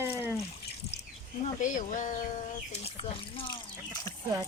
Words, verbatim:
nó bé dụ tình xuân nó sửa